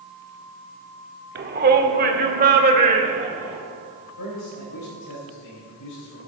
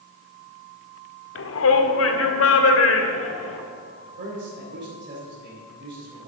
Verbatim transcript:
Only humanity! Ernest, I wish the test was fake. Producers were